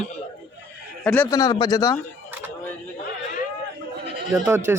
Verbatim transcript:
ఎట్లా చెప్తున్నారు అబ్బా జత? జత వచ్చేసి